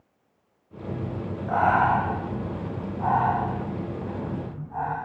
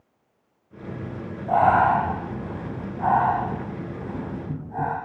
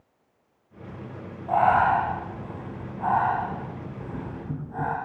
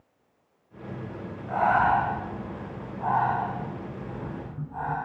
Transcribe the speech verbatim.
(no speech)